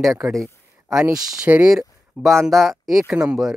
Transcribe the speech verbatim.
कडे आणि शरीर बांधा एक नंबर.